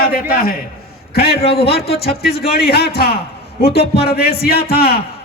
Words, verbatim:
देता है। खैर रघुवर तो छत्तीसगढ़िया था, वो तो परदेसिया था,